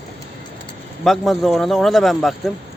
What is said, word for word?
Bakmadı da ona da. Ona da ben baktım.